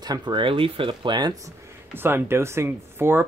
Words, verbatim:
temporarily for the plants. So I'm dosing four